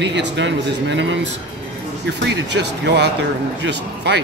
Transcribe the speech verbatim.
He gets done with his minimums, you're free to just go out there and just fight.